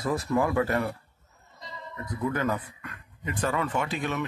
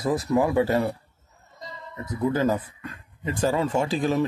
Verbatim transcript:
So small, but uh, it's good enough. It's around forty kilometers.